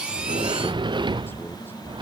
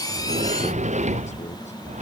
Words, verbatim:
(no speech)